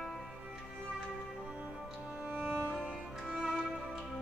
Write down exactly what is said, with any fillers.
(no speech)